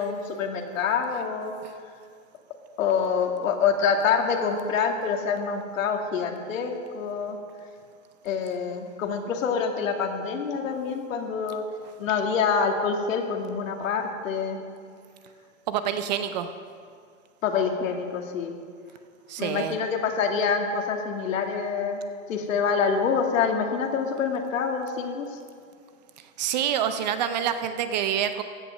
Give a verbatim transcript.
un supermercado o, o, o tratar de comprar, pero se arma un caos gigantesco. Eh, como incluso durante la pandemia también, cuando no había alcohol gel por ninguna parte. O papel higiénico. Papel higiénico, sí. Sí. Me imagino que pasarían cosas similares si se va la luz. O sea, imagínate un supermercado sin luz. Sí, o si no también la gente que vive con